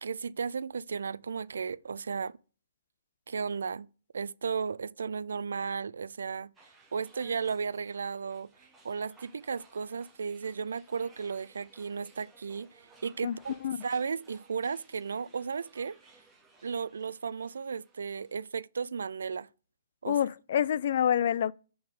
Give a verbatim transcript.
que sí te hacen cuestionar como que, o sea, ¿qué onda? Esto, esto no es normal, o sea, o esto ya lo había arreglado, o las típicas cosas que dices, yo me acuerdo que lo dejé aquí, no está aquí, y que tú Ujú. sabes y juras que no, o ¿sabes qué? Lo- los famosos, este, efectos Mandela. O sea, Uf, ese sí me vuelve loco.